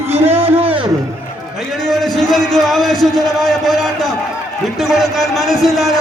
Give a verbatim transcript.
കയ്യടിയോടെ സ്വീകരിക്കുക. ആവേശജനമായ പോരാട്ടം വിട്ടുകൊടുക്കാൻ മനസ്സില്ലാതെ